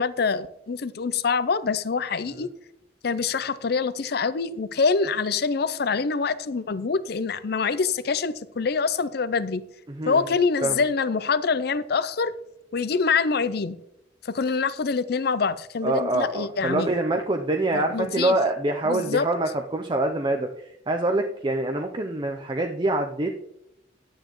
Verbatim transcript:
مادة ممكن تقول صعبة، بس هو حقيقي كان بيشرحها بطريقة لطيفة قوي، وكان علشان يوفر علينا وقت ومجهود، لأن مواعيد السكاشن في الكلية أصلا بتبقى بدري، فهو كان فاهم. ينزلنا المحاضرة اللي هي متأخر ويجيب معاه المعيدين، فكنا ناخد الاتنين مع بعض، فكان اه بجد اه اه لا فاللي هو يعني بيلم لكم الدنيا، عارفه انت اللي لطيف هو بيحاول بيحاول ما بالظبط. يسيبكمش على قد ما يقدر. عايز اقول لك يعني انا ممكن من الحاجات دي عديت